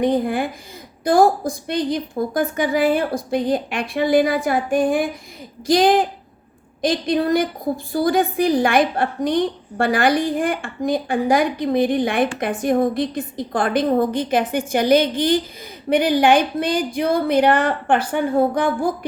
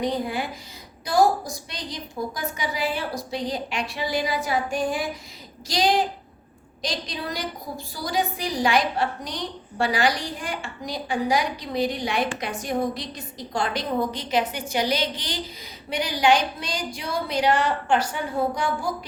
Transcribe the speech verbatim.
हैं तो उस पर ये फोकस कर रहे हैं, उस पर ये एक्शन लेना चाहते हैं। ये एक इन्होंने खूबसूरत सी लाइफ अपनी बना ली है अपने अंदर कि मेरी लाइफ कैसे होगी, किस अकॉर्डिंग होगी, कैसे चलेगी, मेरे लाइफ में जो मेरा पर्सन होगा वो